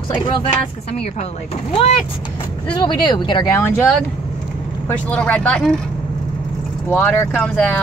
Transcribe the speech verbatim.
like real fast, because some of you are probably like, what? This is what we do. We get our gallon jug, push the little red button, water comes out.